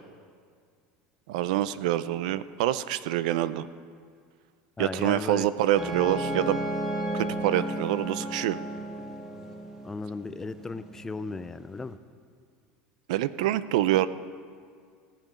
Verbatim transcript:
Arıza nasıl bir arıza oluyor? Para sıkıştırıyor genelde. Ha, Yatırmaya yani fazla böyle... para yatırıyorlar ya da kötü para yatırıyorlar, o da sıkışıyor. Anladım, bir elektronik bir şey olmuyor yani, öyle mi? Elektronik de oluyor.